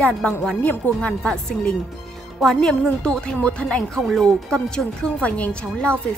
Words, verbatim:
đàn bằng oán niệm của ngàn vạn sinh linh. Oán niệm ngừng tụ thành một thân ảnh khổng lồ, cầm trường thương và nhanh chóng lao về